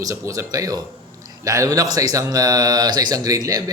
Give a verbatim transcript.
Usap-usap kayo. Lalo na sa isang uh, sa isang grade level.